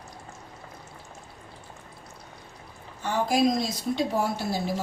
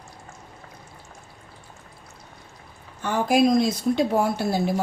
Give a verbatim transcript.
ఆవకాయ నూనె వేసుకుంటే బాగుంటుందండి.